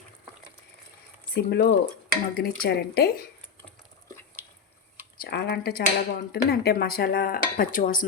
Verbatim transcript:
సిమ్లో మగ్గనిచ్చారంటే చాలా అంటే చాలా బాగుంటుంది. అంటే మసాలా పచ్చివాసన